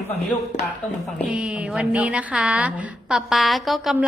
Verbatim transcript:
ฝั่งนี้ลูกปะต้องหมุนฝั่งนี้วันนี้นะคะป๊าป๊าก็กำลัง